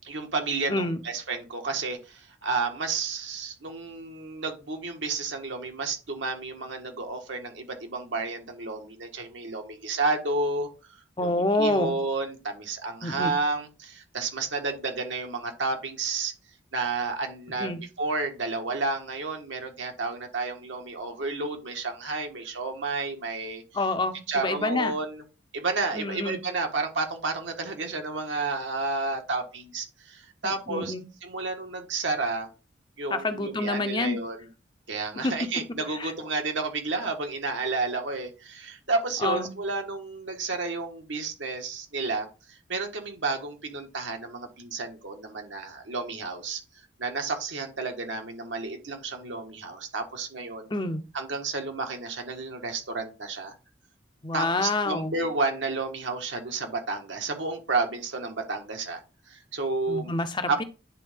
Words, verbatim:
Yung pamilya nung Hmm. best friend ko kasi, ah, mas nung nag-boom yung business ng Lomi mas dumami yung mga nag-o-offer ng iba't ibang variant ng Lomi. Nandiyan may Lomi Gisado, Lomi Oh. Bihon, Tamis Mm. Anghang, tas mas nadagdagan na yung mga toppings na an na Mm. before dalawa lang, ngayon meron tinatawag na tayong Lomi Overload, may Shanghai, may Siomai, may Oo, iba-iba na. chicharon, iba na, iba Mm. iba-iba na parang patong-patong na talaga siya ng mga, ah, toppings. Tapos Mm. simula nung nagsara yung Lomi Nakakagutom naman ano na 'yan. yun kaya nga, eh, nagugutom nga din ako bigla habang inaalala ko, eh. Tapos yun, Oh. simula nung nagsara yung business nila, meron kaming bagong pinuntahan ng mga pinsan ko naman na Lomi House, na nasaksihan talaga namin na maliit lang siyang Lomi House tapos ngayon Hmm. hanggang sa lumaki na siya naging restaurant na siya. Tapos Wow. number one na Lomi House siya dun sa Batangas, sa buong province 'to ng Batangas, ah. So, Mukhang masarap ap 'yan.